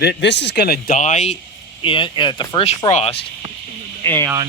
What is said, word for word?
Th this is going to die in, at the first frost, and